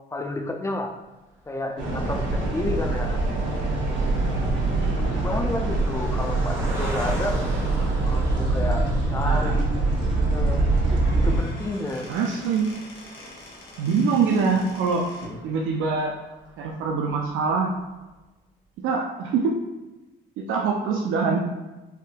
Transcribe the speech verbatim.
paling dekatnya lah, kayak di kantor kita sendiri kan ya. Banget itu kalau pas itu ada aku kayak cari itu pentingnya asli. Bingung kita kalau tiba-tiba server bermasalah, kita kita hopeless udahan.